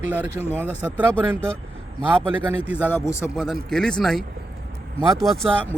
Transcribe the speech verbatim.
आरक्षण दोन हजार सतरापर्यंत महापालिकाने ती जागा भूसंपादन केलीच नाही। महत्त्वाचा